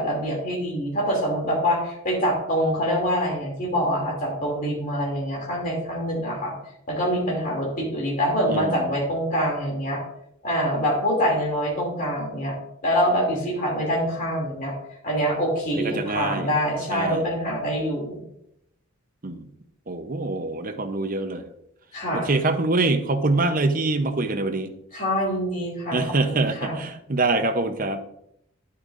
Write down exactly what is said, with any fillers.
ระเบียบให้ดีถ้าเกิดสมมติแบบว่าไปจับตรงเขาเรียกว่าอะไรอย่างที่บอกอะค่ะจับตรงริมอะไรอย่างเงี้ยข้างใดข้างหนึ่งอะค่ะแล้วก็มีปัญหารถติดอยู่ดีแต่ถ้าเกิดมาจัดไว้ตรงกลางอย่างเงี้ยอ่าแบบผู้จ่ายเงินไว้ตรงกลางอย่างเงี้ยแล้วเราแบบอีซี่พาสไว้ด้านข้างอย่างเงี้ยอันเนี้ยโอเคผ่านได้ใช่ลดปัญหาได้อยู่โอ้โหได้ความรู้เยอะเลยโอเคครับคุณอุ้ยขอบคุณมากเลยที่มาคุยกันในวันนี้ค่ะยินดีค่ะขอบคุณค่ะได้ครับขอบคุณครับ